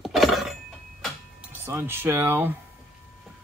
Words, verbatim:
Sun shell.